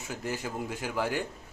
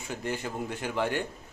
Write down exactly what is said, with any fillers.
দেশ এবং দেশের বাইরে